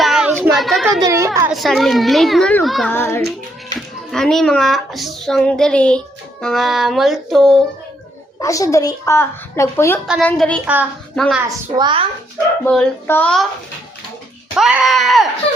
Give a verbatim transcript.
Guys, matato diri sa liglig na lugar. Ani mga aswang diri, mga multo. Nasa diri ah, nagpuyot tanan diri ah, mga aswang, multo.